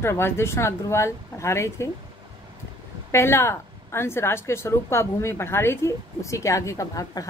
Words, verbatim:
वासुदेव अग्रवाल पढ़ा रहे थे। पहला अंश राष्ट्र के स्वरूप का भूमि पढ़ा रही थी, उसी के आगे का भाग पढ़ा